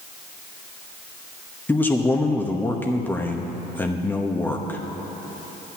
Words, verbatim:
He was a woman with a working brain and no work.